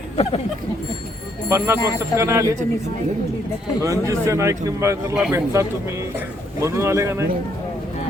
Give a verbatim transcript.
पन्नास वर्षात का नाही आले? रणजित सिंह नाईक निंबाळकरला भेटता तुम्ही म्हणून आले का नाही?